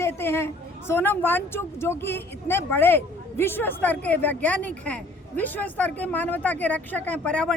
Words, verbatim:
देते हैं। सोनम वांगचुक जो कि इतने बड़े विश्व स्तर के वैज्ञानिक हैं, विश्व स्तर के मानवता के रक्षक हैं, पर्यावरण